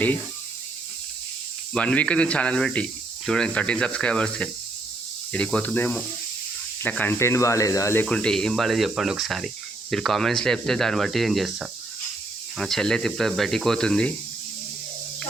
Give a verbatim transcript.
One week అయితే channel పెట్టి చూడండి, థర్టీన్ సబ్స్క్రైబర్సే. ఎడిపోతుందేమో, నా కంటెంట్ బాగాలేదా లేకుంటే ఏం బాగాలేదు చెప్పండి ఒకసారి. మీరు కామెంట్స్లో చెప్తే దాన్ని బట్టి నేను చేస్తాను. మా చెల్లి అయితే ఇప్పుడు బయటికి పోతుంది.